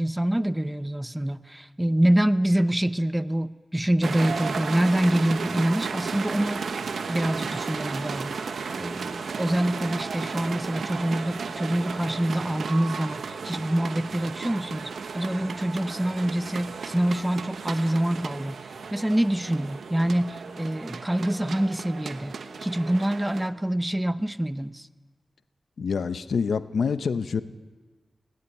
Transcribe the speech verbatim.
insanlar da görüyoruz aslında. E, neden bize bu şekilde bu düşünce dayatıldı? Nereden geliyor bu inanış? Aslında onu birazcık düşünmemiz lazım. Özellikle de işte şu an mesela çocuğunuzu, çocuğunuzu karşınıza aldığınız zaman hiç bu muhabbetleri açıyor musunuz? Acaba benim çocuğum sınav öncesi, sınava şu an çok az bir zaman kaldı. Mesela ne düşünüyor? Yani e, kaygısı hangi seviyede? Hiç bunlarla alakalı bir şey yapmış mıydınız? Ya işte yapmaya çalışıyor.